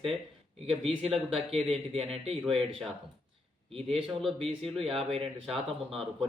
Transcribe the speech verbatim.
ఇక బీసీలకు దక్కేది ఏంటిది అని అంటే ఇరవై ఏడు శాతం. ఈ దేశంలో బీసీలు యాభై రెండు శాతం ఉన్నారు.